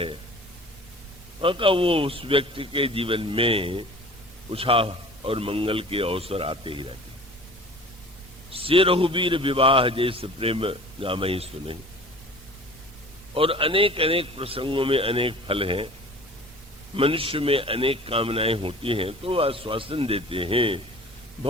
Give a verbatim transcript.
वो उस व्यक्ति के जीवन में उत्साह और मंगल के अवसर आते ही रहते। से रघुबीर विवाह जैसे प्रेम गामहि सुने। और अनेक अनेक प्रसंगों में अनेक फल हैं। मनुष्य में अनेक कामनाएं होती हैं तो आश्वासन देते हैं